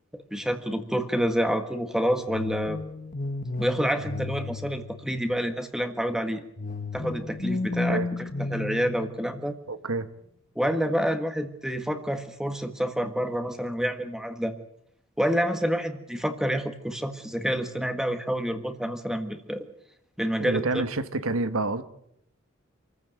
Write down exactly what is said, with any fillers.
بشهادته دكتور كده زي على طول وخلاص، ولا وياخد عارف انت اللي هو المسار التقليدي بقى اللي الناس كلها متعودة عليه، تاخد التكليف بتاعك وتفتح العيادة والكلام ده، اوكي. ولا بقى الواحد يفكر في فرصة سفر بره مثلا ويعمل معادلة، ولا مثلا الواحد يفكر ياخد كورسات في الذكاء الاصطناعي بقى ويحاول يربطها مثلا بال- بالمجال وتعمل الطبي. شيفت كارير بقى قصدي.